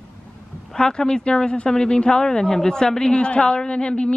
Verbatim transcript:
How come he's nervous of somebody being taller than him? Did somebody who's taller than him be mean?